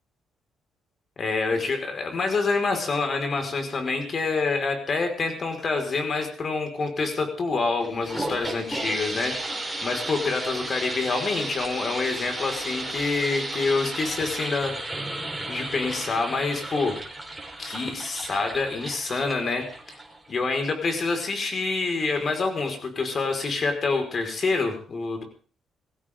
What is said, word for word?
É, eu acho- mas as animação, animações também que é, até tentam trazer mais para um contexto atual algumas histórias antigas, né? Mas, pô, Piratas do Caribe realmente é um, é um exemplo assim que, que eu esqueci assim da, de pensar, mas, pô, que saga insana, né? E eu ainda preciso assistir mais alguns, porque eu só assisti até o terceiro,